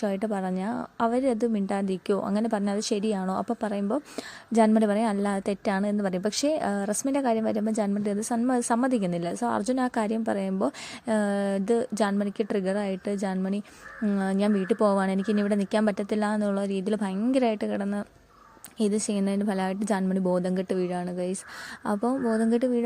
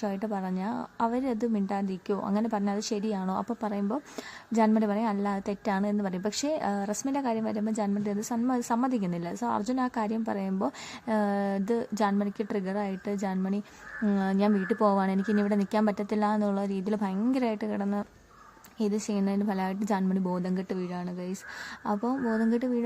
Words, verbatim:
ആയിട്ട് പറഞ്ഞാൽ അവരത് മിണ്ടാതിരിക്കുമോ, അങ്ങനെ പറഞ്ഞാൽ അത് ശരിയാണോ? അപ്പോൾ പറയുമ്പോൾ ജാൻമണി പറയും അല്ല തെറ്റാണ് എന്ന് പറയും. പക്ഷേ റസ്മിൻ്റെ കാര്യം വരുമ്പോൾ ജാൻമണി അത് സമ്മ സമ്മതിക്കുന്നില്ല. സോ അർജുൻ ആ കാര്യം പറയുമ്പോൾ ഇത് ജാൻമണിക്ക് ട്രിഗറായിട്ട് ജാൻമണി ഞാൻ വീട്ടിൽ പോവാണ്, എനിക്കിനി ഇവിടെ നിൽക്കാൻ പറ്റത്തില്ല എന്നുള്ള രീതിയിൽ ഭയങ്കരമായിട്ട് കിടന്ന് ഇത് ചെയ്യുന്നതിന് ഫലമായിട്ട് ജാൻമണി ബോധം കെട്ട് വീഴാണ് ഗൈസ്. അപ്പോൾ ബോധം കെട്ട് വീഴ